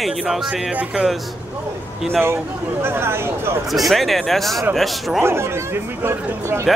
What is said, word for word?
You know what I'm saying? Because, you know, to say that, that's that's strong. That's